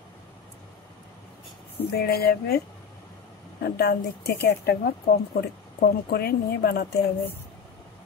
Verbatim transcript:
বেড়ে যাবে, আর ডান দিক থেকে একটা ভাগ কম করে কম করে নিয়ে বানাতে হবে।